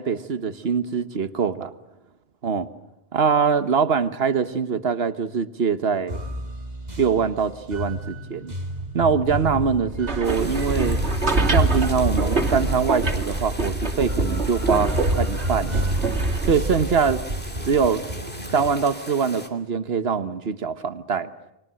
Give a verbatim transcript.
北市的薪资结构啦，哦啊，老板开的薪水大概就是介在六万到七万之间。那我比较纳闷的是说，因为像平常我们三餐外食的话，伙食费可能就花快一半，所以剩下只有三万到四万的空间可以让我们去缴房贷。